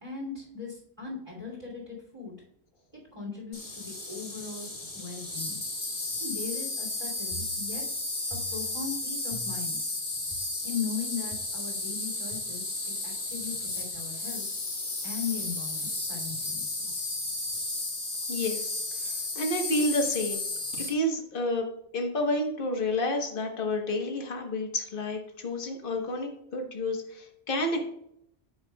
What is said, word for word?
And this unadulterated food, it contributes to the overall well-being. And there is a subtle yet a profound peace of mind in knowing that our daily choices, it actively protect our health and the environment simultaneously. Yes, and I feel the same. It is uh, empowering to realize that our daily habits, like choosing organic produce, can